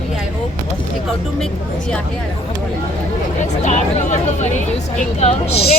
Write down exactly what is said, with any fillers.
I hope एक कौटुंबिक movie आहे. I hope